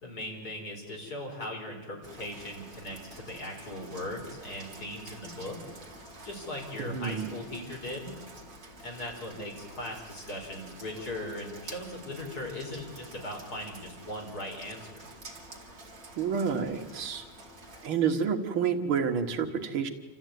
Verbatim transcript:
The main thing is to show how your interpretation connects to the actual words and themes in the book, just like your high school teacher did. And that's what makes class discussions richer and shows that literature isn't just about finding just one right answer. Right. And is there a point where an interpretation